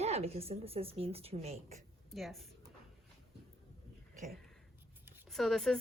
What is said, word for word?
Yeah, because synthesis means to make. Yes. Okay. So this is